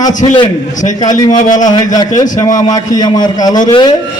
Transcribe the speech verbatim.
ছিলেন সেই কালিমা বলা হয় যাকে, শ্যামা মাখি আমার কালো রে